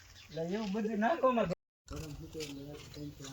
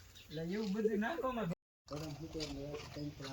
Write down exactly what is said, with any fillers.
એવું બધું નાખો ને ગરમ